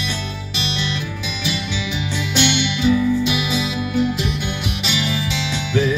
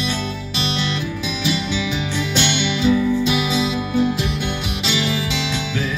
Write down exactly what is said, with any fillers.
(no speech)